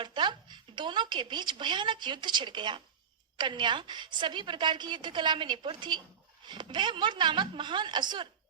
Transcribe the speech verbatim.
और तब दोनों के बीच भयानक युद्ध छिड़ गया। कन्या सभी प्रकार की युद्ध कला में निपुण थी। वह मुर नामक महान असुर